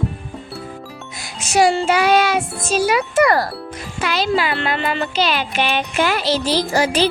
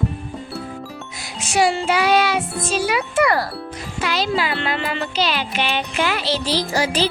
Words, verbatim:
সন্ধ্যা হয়ে আসছিল তো, তাই মামা আমাকে একা একা এদিক ওদিক